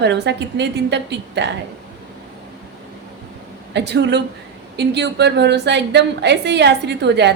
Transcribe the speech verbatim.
भरोसा कितने दिन तक टिकता है। जो लोग इनके ऊपर भरोसा एकदम ऐसे ही आश्रित हो जाते